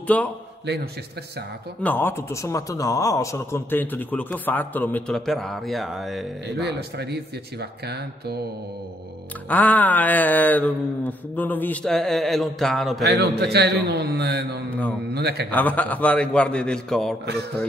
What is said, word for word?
Tutto? Lei non si è stressato? No, tutto sommato no, sono contento di quello che ho fatto, lo metto là per aria. E, e lui alla Stradizia ci va accanto? Ah, è, non ho visto, è, è lontano per è il lontano, cioè lui non, non, no. non è cagato. A, a varie guardie del corpo.